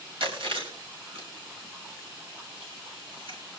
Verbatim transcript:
(no speech)